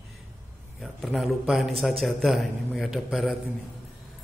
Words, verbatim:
Ya, pernah lupa ini sajadah, ini menghadap barat ini.